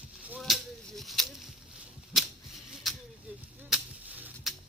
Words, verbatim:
moral verecektir, güç verecektir.